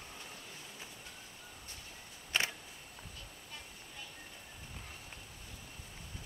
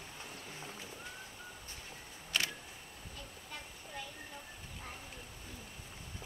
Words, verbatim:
(no speech)